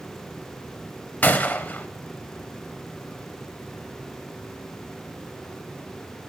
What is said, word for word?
(no speech)